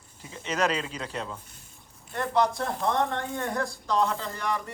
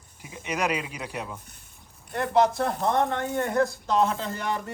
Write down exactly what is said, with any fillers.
ਠੀਕ ਹੈ। ਇਹਦਾ ਰੇਟ ਕੀ ਰੱਖਿਆ ਵਾ? ਇਹ ਬਸ ਹਾਂ ਨਹੀਂ ਇਹ ਸਤਾਹਠ ਹਜ਼ਾਰ ਦੀ